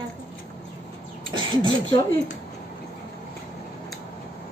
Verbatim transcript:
Được rồi.